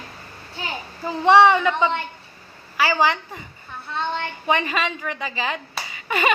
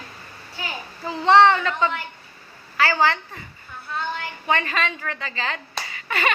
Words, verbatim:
ten. Wow! Napag... I want? one hundred agad?